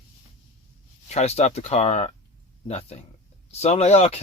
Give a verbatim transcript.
Try to stop the car, nothing. So I'm like, okay.